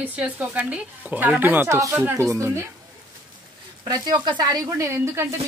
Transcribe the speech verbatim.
Miss చేసుకోకండి. చాలా మంది ఆఫర్ నడుస్తుంది ప్రతి ఒక్క సారీ కూడా. నేను ఎందుకంటే